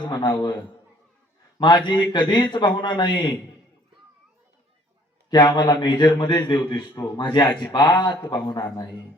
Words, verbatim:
म्हणावं. माझी कधीच भावना नाही की आम्हाला मेजर मध्येच देव दिसतो, माझी अजिबात भावना नाही.